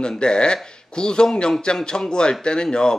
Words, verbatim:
는데 구속영장 청구할 때는요